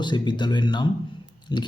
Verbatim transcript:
সেই বিদ্যালয়ের নাম লিখে